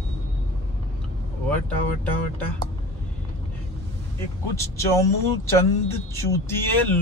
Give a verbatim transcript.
वटा वटा वटा ये कुछ चौमू चंद चूतिए